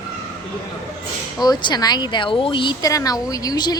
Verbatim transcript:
ಓ ಚೆನ್ನಾಗಿದೆ. ಓ ಈ ಥರ ನಾವು ಯೂಶಲಿ